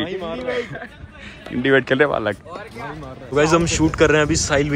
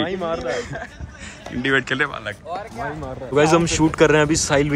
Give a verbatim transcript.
इंडिवेट कर ले वाला। गाइस हम शूट कर रहे हैं अभी साहिल